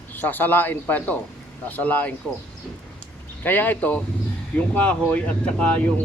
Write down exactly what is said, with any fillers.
sasalain pa ito. Sasalain ko. Kaya ito, yung kahoy at saka yung